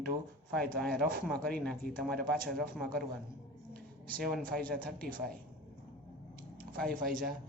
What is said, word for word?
Into five, તો અહીંયા રફમાં કરી નાખી, તમારે પાછળ રફમાં કરવાનું. સેવન ફાઇવ જા થર્ટી ફાઇવ, ફાઇવ ફાઇવ જા